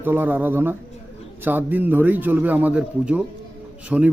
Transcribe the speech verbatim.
তোলার আরাধনা চার দিন ধরেই চলবে আমাদের পুজো। শনিবার